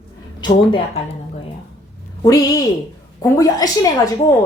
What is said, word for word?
좋은 대학 가려는 거예요. 우리 공부 열심히 해가지고